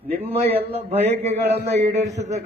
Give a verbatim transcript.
ನಿಮ್ಮ ಎಲ್ಲ ಬಯಕೆಗಳನ್ನ ಈಡೇರಿಸತಕ್ಕ